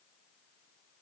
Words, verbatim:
(no speech)